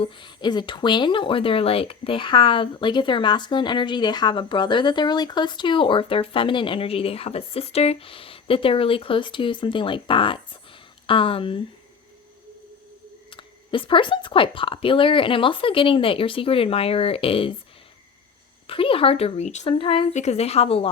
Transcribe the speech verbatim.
is a twin, or they're like, they have, like if they're masculine energy, they have a brother that they're really close to, or if they're feminine energy, they have a sister that they're really close to, something like that. Um, this person's quite popular, and I'm also getting that your secret admirer is pretty hard to reach sometimes because they have a lot